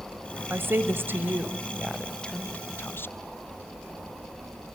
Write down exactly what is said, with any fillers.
I say this to you, he added, turning to Natasha.